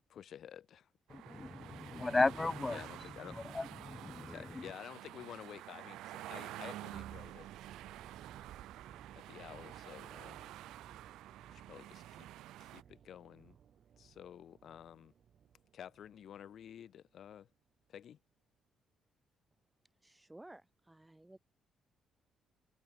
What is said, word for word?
push ahead. Whatever works. Yeah, I don't think, I don't, yeah, yeah, I don't think we want to wait. I mean, I, I have to leave right at the hour, so uh, we should probably just keep, keep it going. So, um, Catherine, do you want to read uh, Peggy? Sure, I would